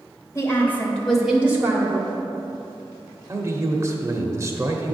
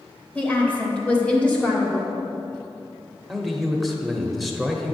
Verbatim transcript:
The accent was indescribable. How do you explain the striking